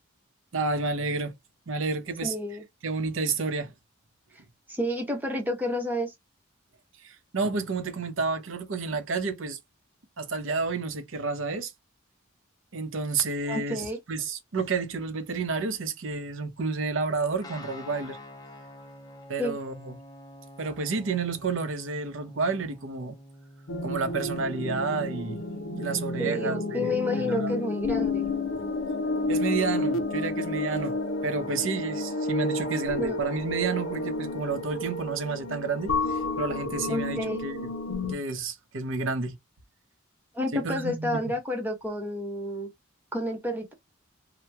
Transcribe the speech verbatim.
Ay, me alegro, me alegro que pues, Sí. qué bonita historia. Sí, ¿y tu perrito qué raza es? No, pues como te comentaba que lo recogí en la calle, pues hasta el día de hoy no sé qué raza es. Ok. Entonces, pues lo que ha dicho los veterinarios es que es un cruce de labrador con Rottweiler. Sí. Pero, pero pues sí, tiene los colores del Rottweiler y como, como la personalidad y, y las Sí, orejas y me de- del imagino que es labrador. muy grande. Es mediano, yo diría que es mediano. Pero pues sí, es- sí me han dicho que es grande. No. Para mí es mediano porque pues como lo hago todo el tiempo no se me hace tan grande. Pero la gente sí me ha Ok. dicho que, que es, que es muy grande. En Sí, tu pero es casa estaban de muy- acuerdo con, con el perrito.